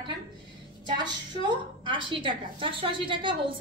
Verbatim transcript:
চারশো আশি টাকা, চারশো আশি টাকা হোলসেল।